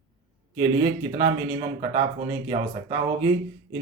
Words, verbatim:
के लिए कितना मिनिमम कट ऑफ होने की आवश्यकता होगी, इन